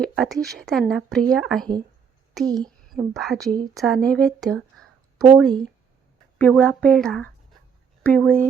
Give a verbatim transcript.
अतिशय त्यांना प्रिय आहे ती भाजीचा नैवेद्य पोळी, पिवळा पेढा, पिवळी